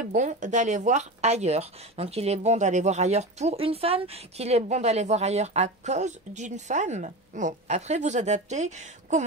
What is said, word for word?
bon d'aller voir ailleurs. Donc, il est bon d'aller voir ailleurs pour une femme, qu'il est bon d'aller voir ailleurs à cause d'une femme. Bon, après, vous adaptez comment